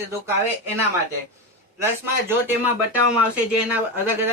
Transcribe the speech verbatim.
દુઃખ આવે એના માટે. પ્લસમાં જો તેમાં બતાવવામાં આવશે જે એના અલગ અલગ